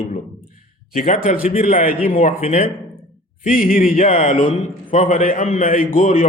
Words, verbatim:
ci gàttal ci biir laaya ji mu wax fi ne fiihi rijaalun foofa day am na ay góor